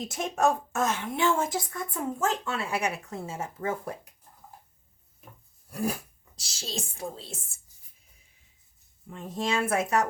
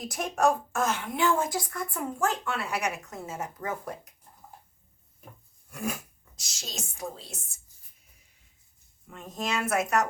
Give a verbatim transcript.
You tape over, oh no, I just got some white on it. I gotta clean that up real quick. Jeez Louise. My hands, I thought